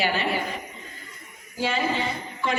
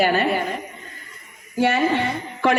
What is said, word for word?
ഞാൻ